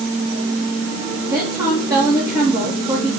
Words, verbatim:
Then Tom fell in the tremolo, for he